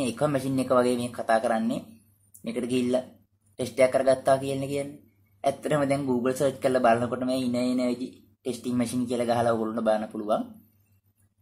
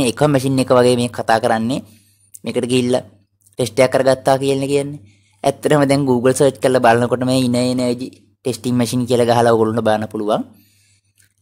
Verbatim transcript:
එක මැෂින් එක වගේ මේ කතා කරන්නේ මේකට ගිහිල්ලා ටෙස්ට් එකක් කරගත්තා කියලා කියන්නේ. ඇත්තටම දැන් Google search කරලා බලනකොට මේ ඉන එන ටෙස්ටිං මැෂින් කියලා ගහලා ඔයගොල්ලන්ට බලන්න පුළුවන්.